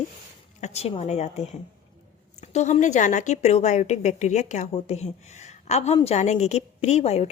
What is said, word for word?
अच्छे माने जाते हैं। तो हमने जाना कि प्रोबायोटिक बैक्टीरिया क्या होते हैं। अब हम जानेंगे कि प्रीबायोटिक